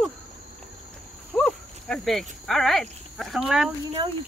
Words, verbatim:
Woo. That's big. All right. Well, you know, you